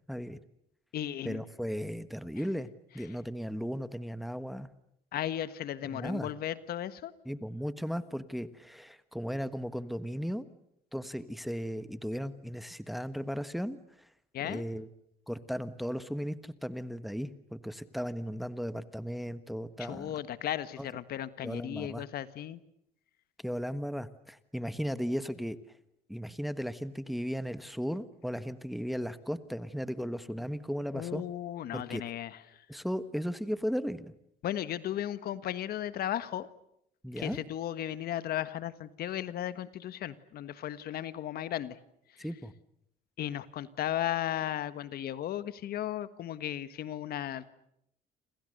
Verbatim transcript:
a vivir. Pero Y fue terrible. de- No tenían luz, no tenían agua, a ellos se les demoró en nada. volver todo eso. Y pues mucho más porque como era como condominio, entonces y se y tuvieron y necesitaban reparación, ¿Ya? eh, cortaron todos los suministros también desde ahí, porque se estaban inundando departamentos, estaba, Chuta, claro, si no, se rompieron quedó la cañerías y embarrada, cosas así. quedó la embarrada. Imagínate, y eso que, imagínate la gente que vivía en el sur o la gente que vivía en las costas, imagínate con los tsunamis cómo la pasó, Uh, no, tiene. porque eso, eso sí que fue terrible. Bueno, yo tuve un compañero de trabajo que ¿Ya? se tuvo que venir a trabajar a Santiago y la de Constitución, donde fue el tsunami como más grande. Sí, pues. Y nos contaba cuando llegó, qué sé yo, como que hicimos una